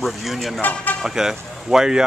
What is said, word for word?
of Union now. Okay. Why are you